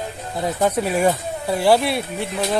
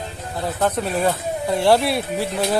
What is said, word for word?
अरे कहाँ से मिलेगा? अरे यहाँ भी मीट